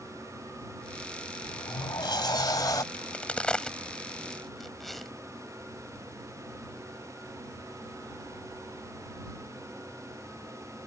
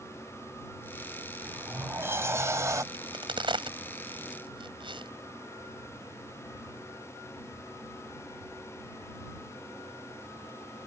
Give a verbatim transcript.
(no speech)